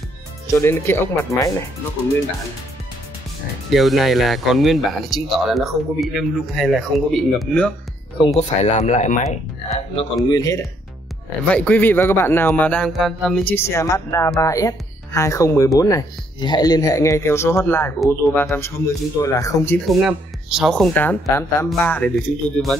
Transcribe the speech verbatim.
cho đến cái ốc mặt máy này nó còn nguyên bản. Đấy, điều này là còn nguyên bản thì chứng tỏ là nó không có bị đâm đụng hay là không có bị ngập nước, không có phải làm lại máy. Đấy, nó còn nguyên hết. Đấy, vậy quý vị và các bạn nào mà đang quan tâm đến chiếc xe Mazda ba S hai không một bốn này thì hãy liên hệ ngay theo số hotline của ô tô ba sáu không chúng tôi là không chín không năm sáu không tám tám tám ba để được chúng tôi tư vấn.